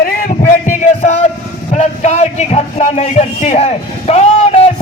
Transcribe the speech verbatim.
गरीब बेटी के साथ बलात्कार की घटना नहीं घटती है। कौन